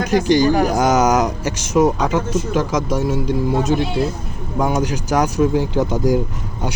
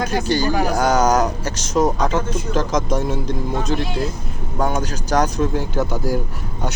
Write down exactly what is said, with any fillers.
থেকেই একশো আটাত্তর টাকা দৈনন্দিন মজুরিতে বাংলাদেশের চা শ্রমিকরা তাদের